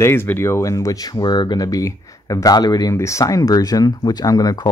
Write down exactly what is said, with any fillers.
today's video, in which we're going to be evaluating the signed version, which I'm going to call